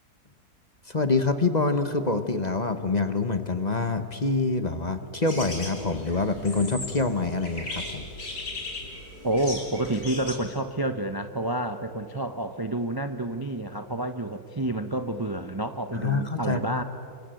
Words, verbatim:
สวัสดีครับพี่บอลคือปกติแล้วอ่ะผมอยากรู้เหมือนกันว่าพี่แบบว่าเที่ยวบ่อยไหมครับผมหรือว่าแบบเป็นคนชอบเที่ยวไหมอะไรเงี้ยครับผมโอ้ปกติพี่ก็เป็นคนชอบเที่ยวอยู่แล้วนะเพราะว่าเป็นคนชอบออกไปดูนั่นดูนี่อะครับเพราะว่าอยู่กับที่มันก็เบื่อเบื่อเลยเนาะออกไปอ่าดูเข้าใจอะไรบ้าง